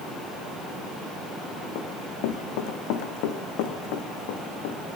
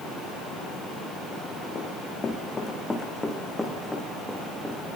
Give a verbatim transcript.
(no speech)